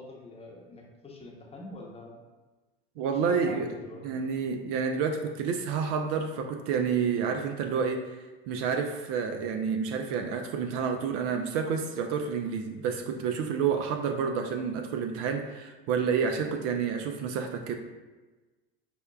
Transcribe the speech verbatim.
فاضل آه، انك تخش الامتحان ولا والله ولا عادي دلوقتي؟ يعني يعني دلوقتي كنت لسه هحضر، فكنت يعني عارف انت اللي هو ايه، مش عارف آه، يعني مش عارف يعني ادخل الامتحان على طول. انا مستواي كويس يعتبر في الانجليزي، بس كنت بشوف اللي هو احضر برضه عشان ادخل الامتحان ولا ايه، عشان كنت يعني اشوف نصيحتك كده.